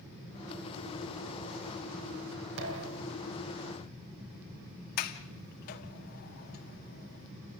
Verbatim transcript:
(no speech)